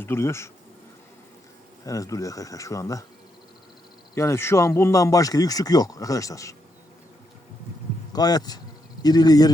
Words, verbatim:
duruyor. Henüz duruyor arkadaşlar şu anda. Yani şu an bundan başka yüksük yok arkadaşlar. Gayet irili yeri